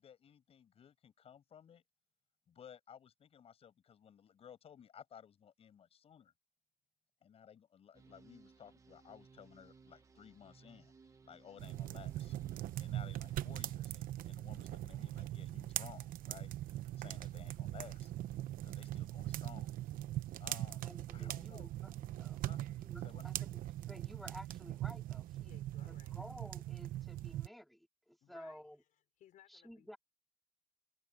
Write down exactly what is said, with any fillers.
that anything good can come from it. But I was thinking to myself, because when the girl told me, I thought it was going to end much sooner. And now they go, like, like we was talking about, I was telling her like three months in, like, oh, it ain't gonna last. And now they like four years in, and the woman's looking at me like, yeah, you was wrong, right? Saying that they ain't gonna last because they still going strong. Um, and the thing you, but you were actually right though. The goal is to be married, so right. He's not gonna be. Got,